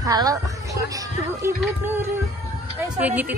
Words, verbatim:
Halo, ibu-ibu Nurul. Kayak gitu